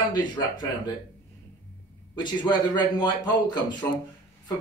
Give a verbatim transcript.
bandage wrapped around it, which is where the red and white pole comes from.